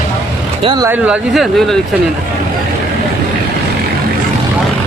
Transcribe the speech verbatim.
ત્યાં લાઈન લાગી છે જોઈ લો રિક્ષાની અંદર.